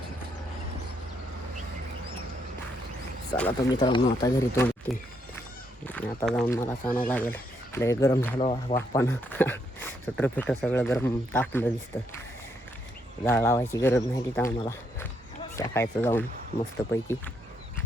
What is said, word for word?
चला तर मित्रांनो आता घरी तोंडते आता जाऊन मला सांगावं लागेल. लय गरम झालं वापानं सुटर फिटर सगळं गरम तापलं दिसतं. जाळ लावायची गरज नाही तिथं आम्हाला. शाकायचं जाऊन मस्तपैकी.